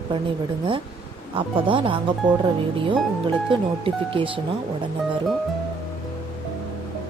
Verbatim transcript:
பண்ணி விடுங்க. அப்போ தான் நாங்கள் போடுற வீடியோ உங்களுக்கு நோட்டிஃபிகேஷனாக உடனே வரும்.